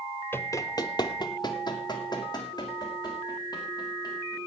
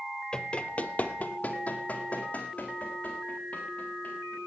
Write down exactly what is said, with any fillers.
(no speech)